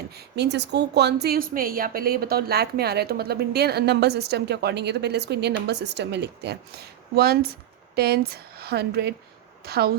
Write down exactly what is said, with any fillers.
Means इसको कौन सी उसमें, या पहले ये बताओ लाख में आ रहा है तो मतलब इंडियन नंबर सिस्टम के अकॉर्डिंग है, तो पहले इसको इंडियन नंबर सिस्टम में लिखते हैं। Once, tense, hundred, thousand,